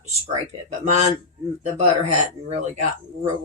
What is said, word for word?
to scrape it, but mine, the butter hadn't really gotten real